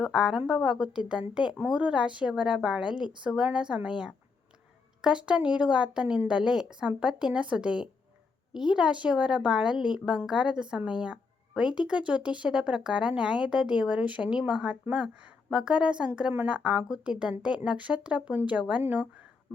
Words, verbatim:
ಆರಂಭವಾಗುತ್ತಿದ್ದಂತೆ ಮೂರು ರಾಶಿಯವರ ಬಾಳಲ್ಲಿ ಸುವರ್ಣ ಸಮಯ. ಕಷ್ಟ ನೀಡುವಾತನಿಂದಲೇ ಸಂಪತ್ತಿನ ಸುದೆ. ಈ ರಾಶಿಯವರ ಬಾಳಲ್ಲಿ ಬಂಗಾರದ ಸಮಯ. ವೈದಿಕ ಜ್ಯೋತಿಷ್ಯದ ಪ್ರಕಾರ ನ್ಯಾಯದ ದೇವರು ಶನಿ ಮಹಾತ್ಮ ಮಕರ ಸಂಕ್ರಮಣ ಆಗುತ್ತಿದ್ದಂತೆ ನಕ್ಷತ್ರ ಪುಂಜವನ್ನು